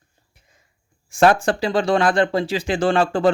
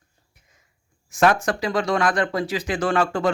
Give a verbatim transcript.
सात सप्टेंबर दोन हजार पंचवीस ते दोन ऑक्टोबर